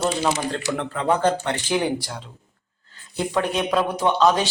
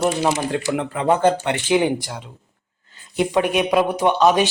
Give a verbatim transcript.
రోజున మంత్రి పొన్నం ప్రభాకర్ పరిశీలించారు. ఇప్పటికే ప్రభుత్వ ఆదేశ